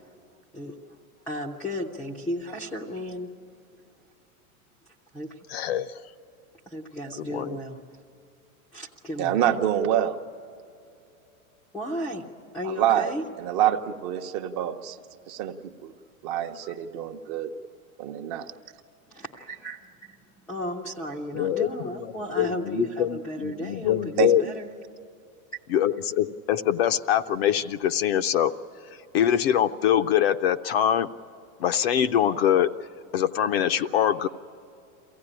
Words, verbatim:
I'm good, thank you. Hi, Shirtman. Hope you, hey. I hope you guys are doing morning. well. Good yeah, morning. I'm not doing well. Why? Are you I okay? And a lot of people, they said about sixty percent of people lie and say they're doing good when they're not. Oh, I'm sorry you're not doing well. Well, I hope you have a better day. I hope it gets better. You, it's, it's the best affirmation you can send yourself. Even if you don't feel good at that time, by saying you're doing good is affirming that you are good.